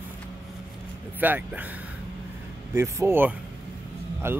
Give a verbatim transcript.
In fact, before I